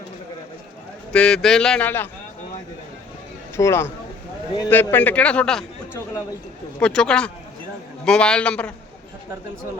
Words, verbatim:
ਤੇ ਦੇ ਲੈਣ ਵਾਲਾ सोलह ਤੇ ਪਿੰਡ ਕਿਹੜਾ ਤੁਹਾਡਾ? ਪੁੱਚੋ ਕਲਾਂ ਬਾਈ। ਪੁੱਚੋ ਕਲਾਂ। Mobile number